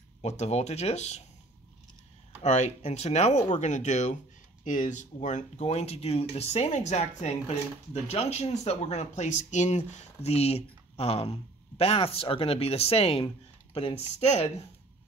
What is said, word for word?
what the voltage is. All right, and so now what we're going to do is we're going to do the same exact thing, but in the junctions that we're going to place in the um, baths are going to be the same, but instead